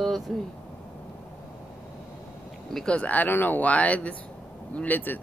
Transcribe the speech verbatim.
Because I don't know why this little